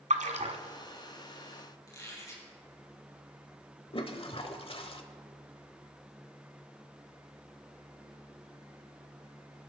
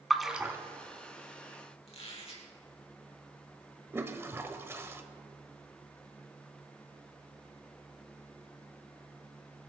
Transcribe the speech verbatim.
(no speech)